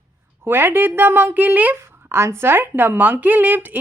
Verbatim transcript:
Where did the monkey live? Answer. The monkey lived in